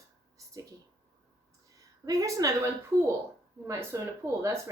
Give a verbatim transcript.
sticky. Okay, here's another one, pool. You might swim in a pool. That's